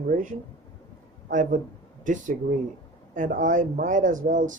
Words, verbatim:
generation, I would disagree, and I might as well